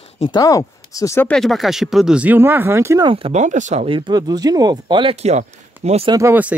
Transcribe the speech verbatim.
Então, se o seu pé de abacaxi produziu, não arranque não, tá bom, pessoal? Ele produz de novo. Olha aqui, ó, mostrando pra vocês.